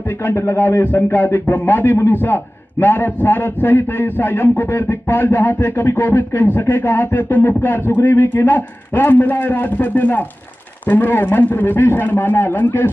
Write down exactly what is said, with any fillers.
कंठ लगावे संकादिक ब्रह्मादि मुनीसा नारद सारद सहित ऐसा यम कुबेर दिक्पाल जहां थे कभी कोविद कहीं सके कहा थे तुम उपकार सुग्रीवी की ना राम मिलाए राजपद्य ना तुमरो मंत्र विभीषण माना लंकेश